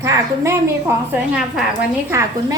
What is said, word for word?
ค่ะคุณแม่มีของสวยงามฝากวันนี้ค่ะคุณแม่